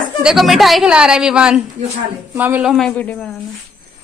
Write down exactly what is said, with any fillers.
देखो मिठाई खिला रहा है विवान। मान लो हमारी वीडियो बनाना।